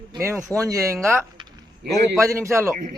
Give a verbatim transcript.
మేము ఫోన్ చేయంగా పది నిమిషాల్లో